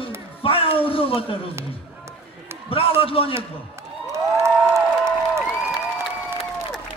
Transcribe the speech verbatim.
Fajną robotę robi. Brawo dla niego.